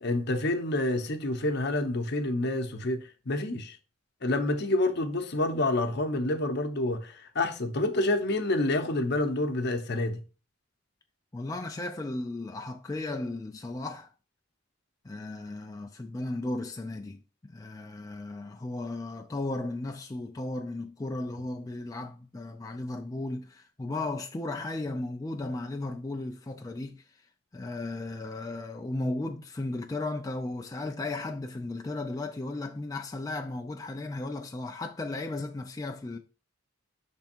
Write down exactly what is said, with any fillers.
انت فين سيتي وفين هالاند وفين الناس وفين؟ مفيش. لما تيجي برضو تبص برضو على ارقام الليفر برضو احسن. طب انت شايف مين اللي ياخد البالون دور بتاع السنه دي؟ والله انا شايف الاحقيه لصلاح آه، في البالون دور السنه دي. آه، هو طور من نفسه وطور من الكرة اللي هو بيلعب مع ليفربول، وبقى أسطورة حية موجودة مع ليفربول الفترة دي. آه، وموجود في انجلترا. انت لو سألت اي حد في انجلترا دلوقتي يقول لك مين احسن لاعب موجود حاليا، هيقول لك صلاح. حتى اللعيبة ذات نفسها في